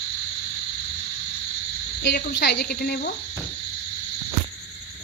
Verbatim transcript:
এরকম সাইজে কেটে নেব।